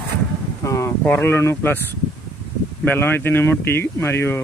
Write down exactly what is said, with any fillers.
కూరలను ప్లస్ బెల్లం అయితేనేమో టీ మరియు